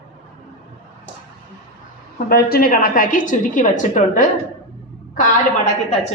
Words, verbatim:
ബെൽറ്റിന് കണക്കാക്കി ചുരുക്കി വെച്ചിട്ടുണ്ട്. കാല് മടക്കി തച്ച്